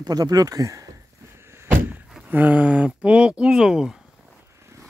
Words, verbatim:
Под оплеткой. По кузову